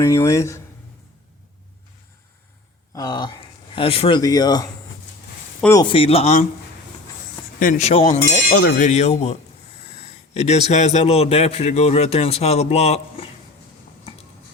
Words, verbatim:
anyways. Uh, as for the uh, oil feed line, didn't show on the other video, but it just has that little adapter that goes right there inside of the block.